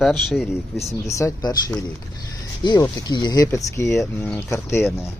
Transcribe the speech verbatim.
перший рік, вісімдесят перший рік. І отакі єгипетські м, картини.